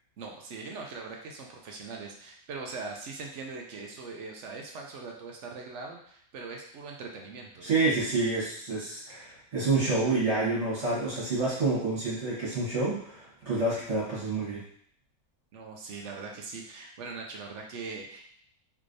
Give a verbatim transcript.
No, sí, no, que la verdad que son profesionales, pero o sea, sí se entiende de que eso, eh, o sea, es falso, ¿verdad? Todo está arreglado, pero es puro entretenimiento, Sí, sí, digamos. sí, es, es, es un show y ya, y uno sabe, o sea, si vas como consciente de que es un show, pues la verdad es que te va a pasar muy bien. No, sí, la verdad que sí. Bueno, Nacho, la verdad que